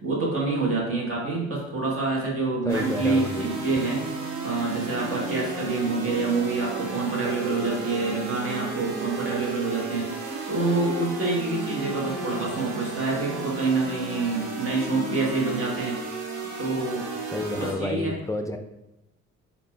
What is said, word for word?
वो तो कमी हो जाती है काफ़ी, बस थोड़ा-सा ऐसे जो सही कह रहे मेंटली हो। जी। चीज़ें हैं अ, जैसे आपका चेस का गेम हो गया या मूवी आपको फ़ोन पर अवेलेबल हो जाती है, या गाने आपको फ़ोन पर अवेलेबल हो जाते हैं, तो उस तरीके की चीज़ें का तो थोड़ा-सा शौक बचता है, फिर तो कहीं न कहीं नए शौक भी ऐसे ही बन जाते हैं। तो सही कह रहे हो बस यही भाई, है। रोज़